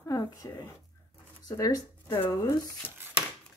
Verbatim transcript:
Okay, so there's those.